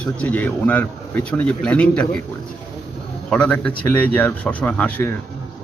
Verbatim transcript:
হচ্ছে যে ওনার পেছনে যে প্ল্যানিংটাকে করেছে, হঠাৎ একটা ছেলে যে আর সবসময় হাসে